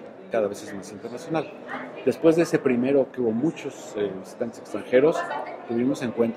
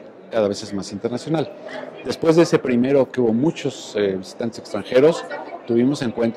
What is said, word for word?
cada vez es más internacional. Después de ese primero, que hubo muchos eh, visitantes extranjeros, tuvimos en cuenta